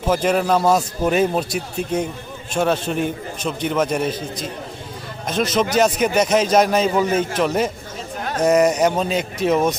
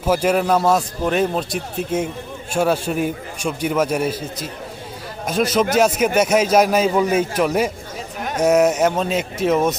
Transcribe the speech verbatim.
ফজরের নামাজ পড়ে মসজিদ থেকে সরাসরি সবজির বাজারে এসেছি। আসলে সবজি আজকে দেখাই যায় নাই বললেই চলে, এমনই একটি অবস্থা।